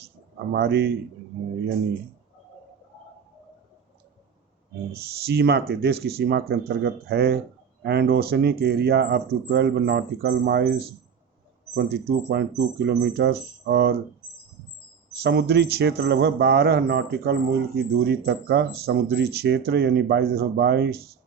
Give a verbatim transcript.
हमारी यानी सीमा के देश की सीमा के अंतर्गत है and oceanic area up to twelve nautical miles बाईस पॉइंट दो किलोमीटर्स और समुद्री क्षेत्र लगभग बारह नॉटिकल मील की दूरी तक का समुद्री क्षेत्र यानी बाईस दशमलव बाईस